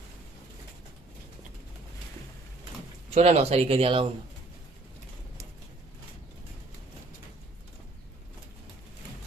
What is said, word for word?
చూడండి ఒకసారి ఈ గది ఎలా ఉందో.